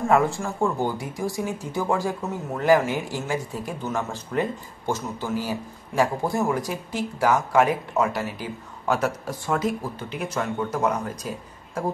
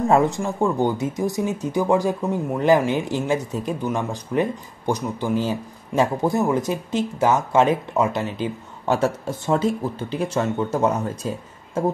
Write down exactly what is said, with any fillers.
আলোচনা করব দ্বিতীয় শ্রেণীর তৃতীয় পর্যায়ক্রমিক মূল্যায়নের ইংরাজি থেকে দু নম্বর স্কুলের প্রশ্ন উত্তর নিয়ে। দেখো, প্রথমে বলেছে টিক দ্য কারেক্ট অল্টারনেটিভ, অর্থাৎ সঠিক উত্তরটিকে চয়ন করতে বলা হয়েছে।